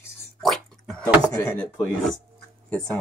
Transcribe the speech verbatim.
Don't spit in it, please. Get some.